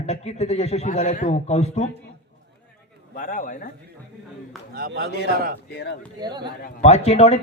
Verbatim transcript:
नक्कीच त्याचे यशस्वी झाले तो कौस्तुभ. बारा आहे ना, पाच चेंडू आणि